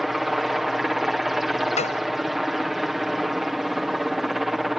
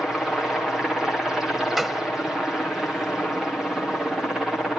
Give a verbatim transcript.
(no speech)